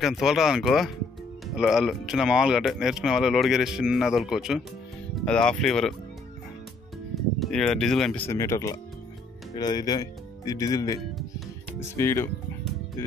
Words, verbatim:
కానీ తోలరా అనుకో వాళ్ళు చిన్న మామూలుగా అంటే నేర్చుకునే వాళ్ళు లోడ్ గేర్ చిన్న తోలుకోవచ్చు. అది హాఫ్ లీవర్. ఇక్కడ డీజిల్ కనిపిస్తుంది మీటర్లో. ఇక్కడ ఇదే ఇది డీజిల్ది స్పీడు.